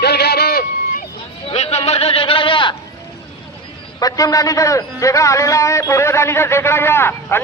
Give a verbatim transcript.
चल गया रे वीस नंबरचा शेकडा घ्या. पश्चिम दांडीचा शेकडा आलेला आहे, पूर्व दांडीचा शेकडा घ्या.